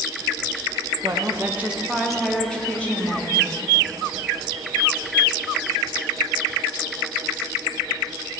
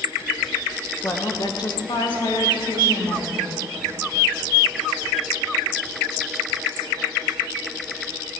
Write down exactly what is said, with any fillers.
Well, that's as far as higher education in my opinion.